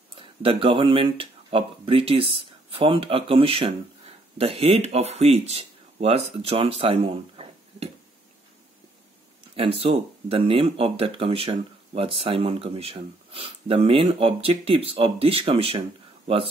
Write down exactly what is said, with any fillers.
The government of British formed a commission, the head of which was John Simon. And so the name of that commission was Simon Commission. The main objectives of this commission was